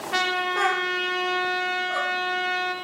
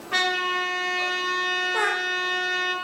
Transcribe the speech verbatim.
(no speech)